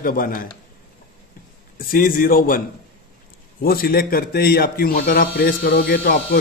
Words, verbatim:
दबाना है, सी zero one, वो सिलेक्ट करते ही आपकी मोटर आप प्रेस करोगे तो आपको